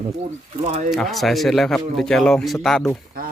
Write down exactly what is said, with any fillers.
อ่ะใส่เสร็จแล้วครับเดี๋ยวจะลองสตาร์ทดู